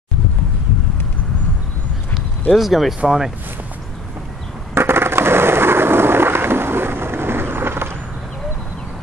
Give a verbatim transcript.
This is gonna be funny.